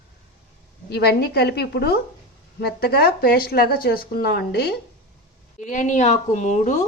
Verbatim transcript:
ఇవన్నీ కలిపి ఇప్పుడు మెత్తగా పేస్ట్ లాగా చేసుకుందామండి. బిర్యానీ ఆకు మూడు,